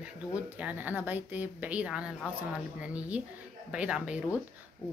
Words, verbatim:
الحدود، يعني أنا بيتي بعيد عن العاصمة اللبنانية، بعيد عن بيروت.